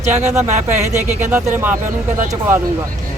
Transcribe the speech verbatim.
ਬੱਚਾ ਕਹਿੰਦਾ ਮੈਂ ਪੈਸੇ ਦੇ ਕੇ ਕਹਿੰਦਾ ਤੇਰੇ ਮਾਪਿਆਂ ਨੂੰ ਕਹਿੰਦਾ ਚੁਕਵਾ ਦੂੰਗਾ।